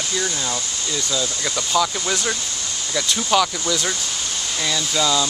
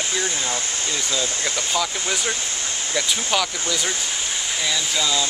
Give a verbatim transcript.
Here now is uh, I got the Pocket Wizard. I got two Pocket Wizards, and um,